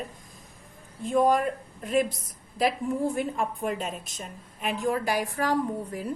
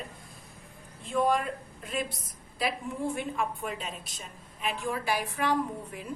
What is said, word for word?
your ribs that move in upward direction and your diaphragm move in